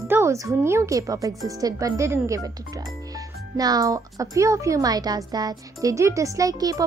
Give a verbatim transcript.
those who knew K-pop existed but didn't give it a try. Now, a few of you might ask that, did you dislike K-pop